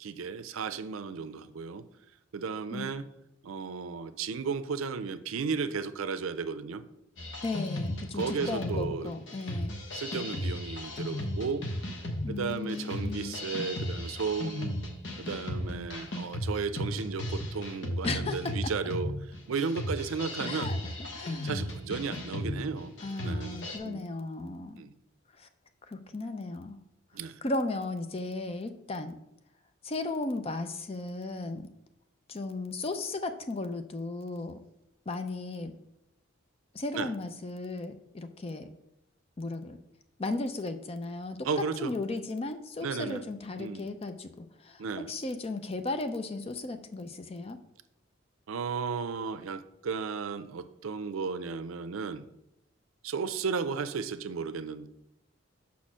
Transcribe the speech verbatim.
기계 사십만 원 정도 하고요. 그다음에 음. 어 진공 포장을 위한 비닐을 계속 갈아줘야 되거든요. 네. 그 좀 거기에서 두꺼운 또 것도. 네. 쓸데없는 비용이 들어가고 그다음에 전기세, 그다음에 소음, 그다음에 어 저의 정신적 고통 관련된 위자료 뭐 이런 것까지 생각하면 사실 본전이 안 나오긴 해요. 아 네. 그러네요. 음. 그렇긴 하네요. 네. 그러면 이제 일단 새로운 맛은 좀 소스 같은 걸로도 많이 새로운 네. 맛을 이렇게 뭐라 그래 만들 수가 있잖아요. 아 똑같은 그렇죠. 요리지만 소스를 네네네. 좀 다르게 음. 해가지고 네. 혹시 좀 개발해 보신 소스 같은 거 있으세요? 어 약간 어떤 거냐면은 소스라고 할 수 있을지 모르겠는